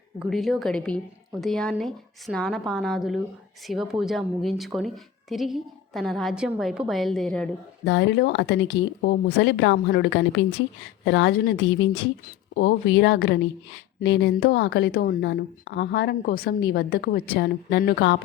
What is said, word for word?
గుడిలో గడిపి ఉదయాన్నే స్నానపానాదులు శివపూజ ముగించుకొని తిరిగి తన రాజ్యం వైపు బయలుదేరాడు. దారిలో అతనికి ఓ ముసలి బ్రాహ్మణుడు కనిపించి రాజును దీవించి, ఓ వీరాగ్రణి, నేనెంతో ఆకలితో ఉన్నాను. ఆహారం కోసం నీ వద్దకు వచ్చాను. నన్ను కాపాడు